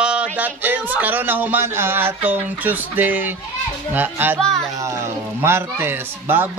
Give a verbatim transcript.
Uh, that ends karon na human ang atong Tuesday nga adlaw, Martes. Bye.